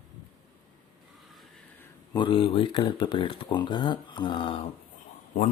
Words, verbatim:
ஒரு white colour paper எடுத்துக்கோங்க. One